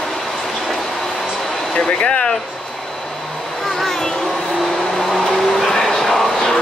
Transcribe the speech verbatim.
Here we go.